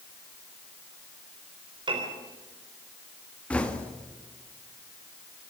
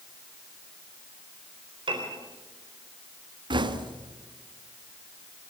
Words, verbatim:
(no speech)